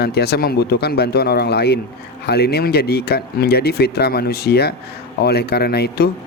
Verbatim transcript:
senantiasa membutuhkan bantuan orang lain. Hal ini menjadikan menjadi fitrah manusia. Oleh karena itu,